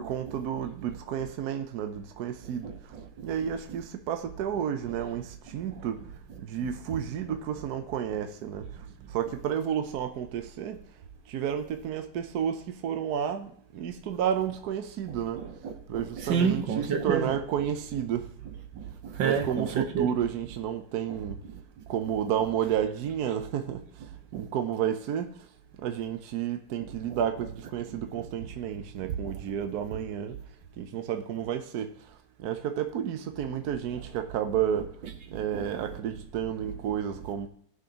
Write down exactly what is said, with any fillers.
por conta do, do desconhecimento, né, do desconhecido. E aí acho que isso se passa até hoje, né, um instinto de fugir do que você não conhece, né. Só que para a evolução acontecer, tiveram que ter também as pessoas que foram lá e estudaram o desconhecido, né, para justamente Sim, se tornar conhecido. É, Mas como o futuro a gente não tem como dar uma olhadinha em como vai ser, a gente tem que lidar com esse desconhecido constantemente, né? Com o dia do amanhã, que a gente não sabe como vai ser. Eu acho que até por isso tem muita gente que acaba é, acreditando em coisas como